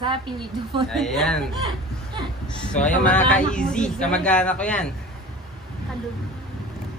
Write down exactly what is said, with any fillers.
Happy doon. Ayan. So, yung mga ka-easy, kamag-anak ko yan. Kalug.